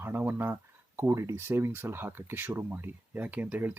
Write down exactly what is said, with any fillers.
ಹಣವನ್ನು ಕೂಡಿಡಿ, ಸೇವಿಂಗ್ಸಲ್ಲಿ ಹಾಕೋಕ್ಕೆ ಶುರು ಮಾಡಿ. ಯಾಕೆ ಅಂತ ಹೇಳ್ತೀನಿ.